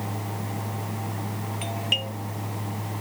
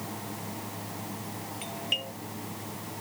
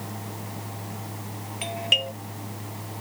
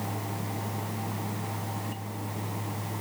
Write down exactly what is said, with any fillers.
(no speech)